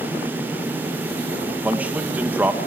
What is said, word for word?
Punch lift and drop